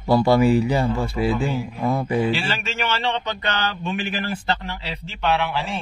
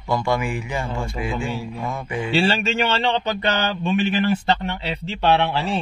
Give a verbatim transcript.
Pampamilya, boss, pwede. Ah, pwede. Yun lang din yung ano kapag uh, bumili ka ng stock ng F D, parang ano eh.